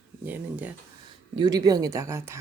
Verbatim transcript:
얘는 이제 유리병에다가 다